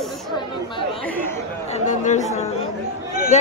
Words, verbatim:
This time of my life. And then there's um